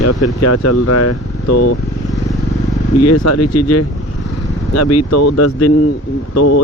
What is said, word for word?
या फिर क्या चल रहा है। तो ये सारी चीज़ें अभी तो दस दिन तो